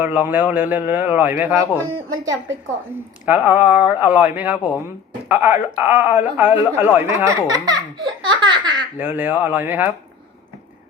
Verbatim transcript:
ลองเร็วเร็วเร็วอร่อยไหมครับผมมันจับไปก่อนครับออร่อยไหมครับผมออร่อยไหมครับผมเร็วเร็วอร่อยไหมครับ